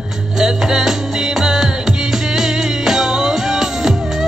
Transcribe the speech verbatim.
Efendime